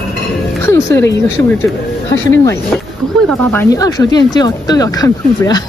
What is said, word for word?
碰碎了一个，是不是这个？还是另外一个？不会吧，爸爸，你二手店就要都要看裤子呀？